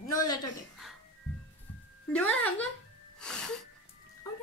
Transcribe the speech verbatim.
No, that's okay. Do you want to have some?